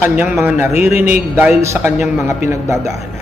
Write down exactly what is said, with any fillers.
kanyang mga naririnig dahil sa kanyang mga pinagdadaanan.